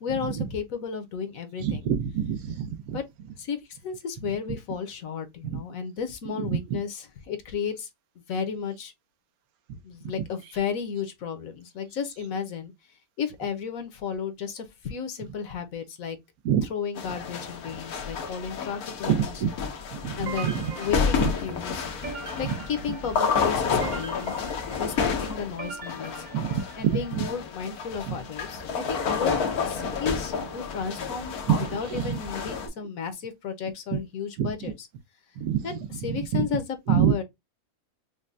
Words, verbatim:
we are also capable of doing everything. But civic sense is where we fall short, you know, and this small weakness, it creates very much, like a very huge problems. Like just imagine if everyone followed just a few simple habits like throwing garbage in bins, like following traffic rules, and then waiting in queues, like keeping public places clean, respecting the noise limits, and being more mindful of others. I think our cities would transform without even needing some massive projects or huge budgets. And civic sense has the power